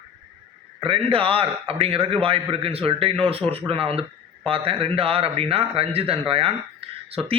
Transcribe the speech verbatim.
ரெண்டு ஆர் அப்படிங்கிறதுக்கு வாய்ப்பு இருக்குதுன்னு சொல்லிட்டு இன்னொரு சோர்ஸ் கூட நான் வந்து பார்த்தேன். ரெண்டு ஆர் அப்படின்னா ரஞ்சித் அண்ட் ரயான். ஸோ